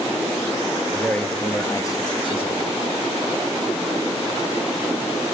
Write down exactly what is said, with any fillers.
Very clear answer. Thank you.